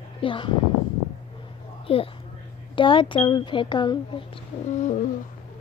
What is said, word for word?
Yeah. Yeah. Dad's ever pick on.